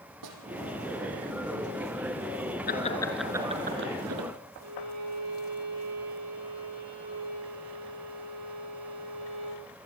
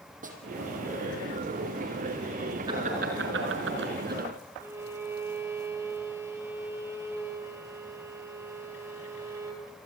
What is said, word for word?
(no speech)